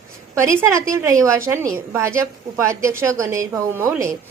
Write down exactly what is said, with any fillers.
परिसरातील रहिवाशांनी भाजप उपाध्यक्ष गणेश भाऊ मौले